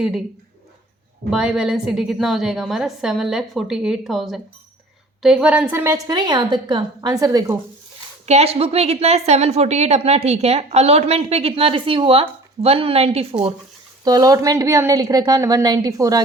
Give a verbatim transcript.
C D, by balance C D कितना हो जाएगा हमारा seven lakh forty eight thousand. तो एक बार आंसर मैच करें, यहाँ तक का आंसर देखो, कैश बुक में कितना है सेवन फोर्टी एट अपना ठीक है, अलॉटमेंट पे कितना रिसीव हुआ वन नाइन्टी फोर, तो अलॉटमेंट भी हमने लिख रखा वन नाइन्टी फोर आ